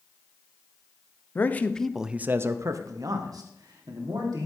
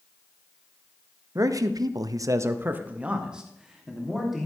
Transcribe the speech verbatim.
Very few people, he says, are perfectly honest, and the more